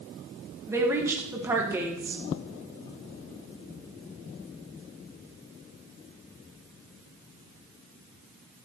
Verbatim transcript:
They reached the park gates.